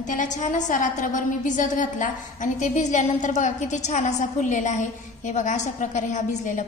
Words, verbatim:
त्याला छान असा रात्रभर मी भिजत घातला आणि ते भिजल्यानंतर बघा किती छान असा फुललेला आहे। हे बघा अशा प्रकारे हा भिजलेला